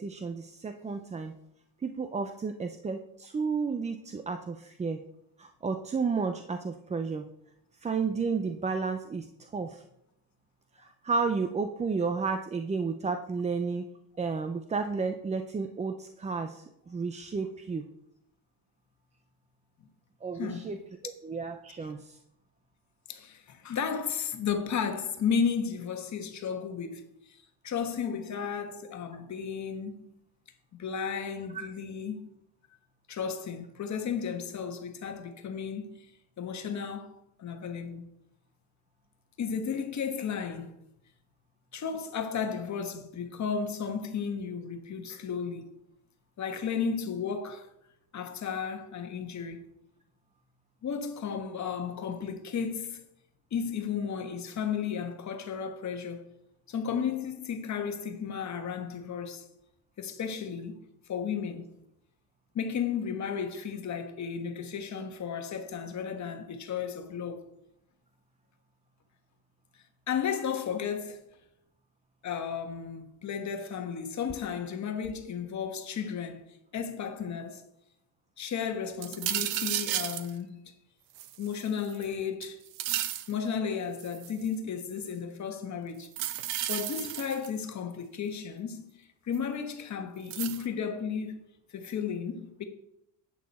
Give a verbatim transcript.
expectation the second time. People often expect too little out of fear or too much out of pressure. Finding the balance is tough. How you open your heart again without learning, um, without let, letting old scars reshape you or reshape your reactions. That's the part many divorcees struggle with. Trusting without um, being blindly trusting, processing themselves without becoming emotional unavailable. Is a delicate line. Trust after divorce becomes something you rebuild slowly, like learning to walk after an injury. What com- um, complicates it even more is family and cultural pressure. Some communities still carry stigma around divorce, especially for women, making remarriage feels like a negotiation for acceptance rather than a choice of love. And let's not forget um, blended families. Sometimes remarriage involves children as partners, shared responsibility, and emotional laid emotional layers that didn't exist in the first marriage. But despite these complications, remarriage can be incredibly fulfilling